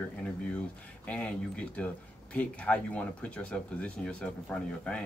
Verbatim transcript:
interviews, and you get to pick how you want to put yourself, position yourself in front of your fans.